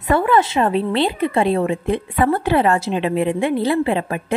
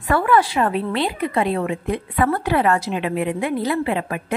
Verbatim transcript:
சௌராஷ்டிராவின் மேற்கு கரையோரத்தில் சமுத்திரராஜனிடமிருந்து நிலம் பெறப்பட்டு